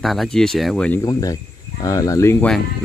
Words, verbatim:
Ta đã chia sẻ về những cái vấn đề uh, là liên quan